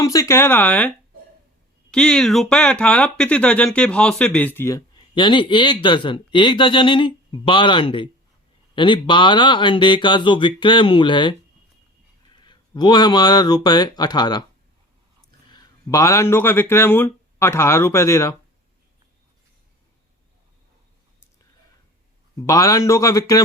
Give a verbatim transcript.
हमसे कह रहा है कि रुपए अठारह प्रति दर्जन के भाव से बेच दिया, यानी एक दर्जन एक दर्जन ही नहीं बारह अंडे, यानी बारह अंडे का जो विक्रय मूल्य है वो है हमारा रुपए अठारह। बारह अंडों का विक्रय मूल्य अठारह रुपए दे रहा। बारह अंडों का विक्रय